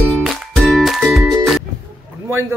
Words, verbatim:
Good morning.